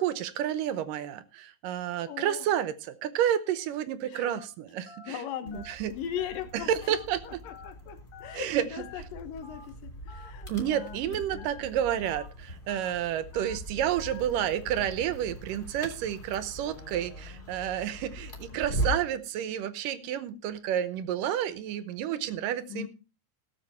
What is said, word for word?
почешь, королева моя, а, О. красавица, какая ты сегодня прекрасная!" Да ладно, не верю просто. Оставь аудиозаписи. Нет, А. именно так и говорят. Э, то есть я уже была и королевой, и принцессой, и красоткой, э, и красавицей, и вообще кем только не была, и мне очень нравится М. им